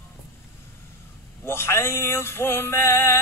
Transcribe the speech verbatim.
وحيث ما